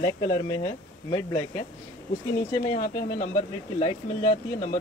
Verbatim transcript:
Black colour में है, met black है। उसके नीचे में यहाँ पे हमें नंबर प्लेट की लाइट्स मिल जाती है। नंबर